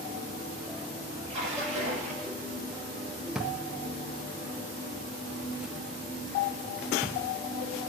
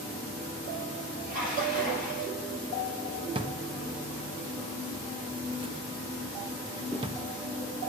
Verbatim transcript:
(no speech)